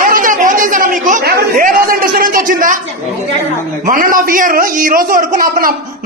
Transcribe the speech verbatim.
మీకు ఏ రోజు డిస్టర్బెన్స్ వచ్చిందా? వన్ అండ్ హాఫ్ ఇయర్ ఈ రోజు వరకు నాకు